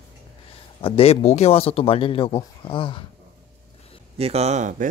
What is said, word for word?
아, 내 목에 와서 또 말리려고. 아, 얘가 맨